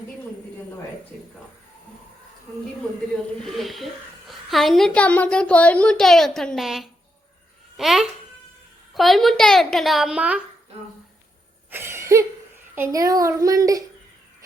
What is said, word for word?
അണ്ടി മുന്തിരി ഒന്ന് വഴച്ചെടുക്കണം. അണ്ടി മുന്തിരി ഒന്ന് ഇതിലേക്ക് അതിന് നമുക്ക് കോൽമുട്ടായി വെക്കണ്ടേ? ഏ കോൽമുട്ടായി വെക്കണ്ട അമ്മ? എന്റെ ഓർമ്മ ഉണ്ട്.